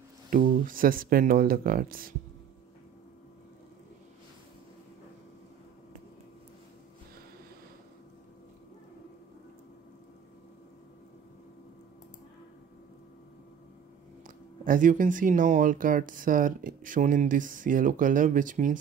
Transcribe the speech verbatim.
to suspend all the cards. As you can see now, all cards are shown in this yellow color, which means